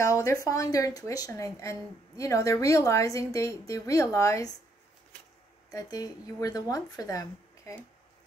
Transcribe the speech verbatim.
So they're following their intuition, and, and you know, they're realizing, they, they realize that they you were the one for them, okay?